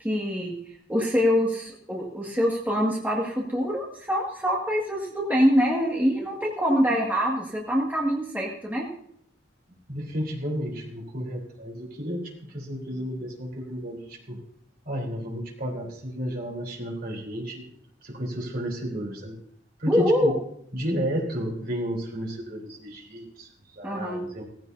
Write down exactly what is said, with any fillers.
que os seus o os seus planos para o futuro são só coisas do bem, né, e não tem como dar errado, você tá no caminho certo, né. Definitivamente, eu vou correr atrás. Eu queria, tipo, que essa empresa me desse uma oportunidade de, tipo, "Ai, nós vamos te pagar pra você viajar lá na China com a gente, pra você conhecer os fornecedores", sabe. Porque, Uhul. tipo, direto vem os fornecedores egípcios, Aham. árabes,